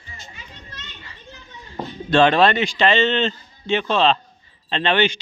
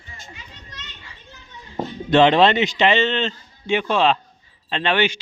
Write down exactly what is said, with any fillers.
દોડવાની સ્ટાઇલ દેખો, આ નવી